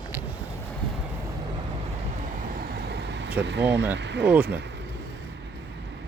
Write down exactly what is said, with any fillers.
czerwone, różne.